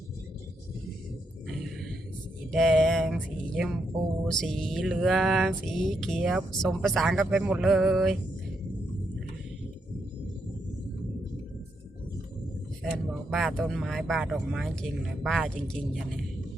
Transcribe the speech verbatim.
สีแดงสีชมพูสีเหลืองสีเขียวผสมผสานกันไปหมดเลยแฟนบอกบ้าต้นไม้บ้าดอกไม้จริงเลยบ้าจริงๆอย่างนี้